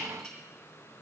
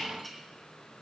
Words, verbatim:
(no speech)